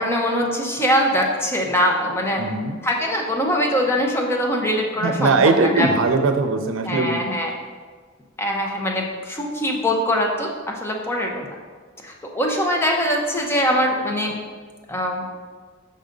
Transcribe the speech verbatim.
মানে মনে হচ্ছে শেয়াল ডাকছে না মানে হু, হু। থাকে না কোনভাবেই তো ওই গানের সঙ্গে তখন রিলেট করা না সম্ভব এইটা না। একটু ভালো কথা বলছেন আসলে হ্যাঁ, হ্যাঁ। অ্যা হ্যাঁ, হ্যাঁ, মানে সুখী বোধ করা তো আসলে পরের কথা। তো ওই সময় দেখা যাচ্ছে যে আমার মানে আ